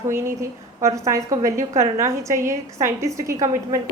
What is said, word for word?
हुई नहीं थी और साइंस को वैल्यू करना ही चाहिए। साइंटिस्ट की कमिटमेंट